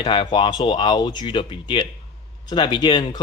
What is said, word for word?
一台华硕 R O G 的笔电，这台笔电